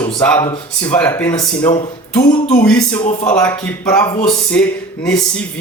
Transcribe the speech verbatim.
usado, se vale a pena, se não, tudo isso eu vou falar aqui pra você nesse vídeo.